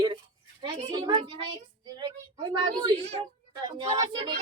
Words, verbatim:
Rex, direct. Hoy, magising.